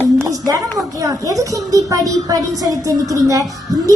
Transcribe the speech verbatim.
English தானே முக்கியம், எதுக்கு ஹிந்தி படி படின்னு சொல்லி திணிக்கிறீங்க? ஹிந்தி